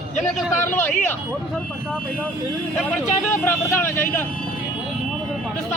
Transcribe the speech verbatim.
ਜਿਹਨੇ ਦਸਤਾਰ ਲਵਾਈ ਆ ਉਹ ਤਾਂ ਸਰ ਪੱਕਾ ਪਹਿਲਾਂ ਇਹ ਪਰਚਾ ਵੀ ਬਰਾਬਰ ਦਾ ਹੋਣਾ ਚਾਹੀਦਾ।